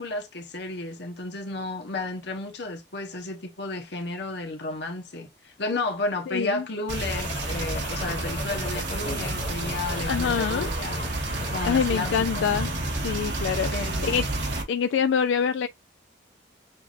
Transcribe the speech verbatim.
películas que series, entonces no me adentré mucho después a ese tipo de género del romance. No, bueno, veía Sí. Clueless, eh, o sea, de películas de Clueless, veía de Ajá. como Ay, las me clásicas. encanta. Sí, claro. En, Eh, es- en este día me volví a ver